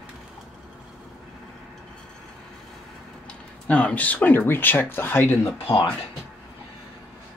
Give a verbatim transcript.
Now I'm just going to recheck the height in the pot.